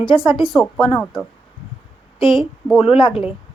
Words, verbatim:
त्यांच्यासाठी सोपं नव्हतं. ते बोलू लागले,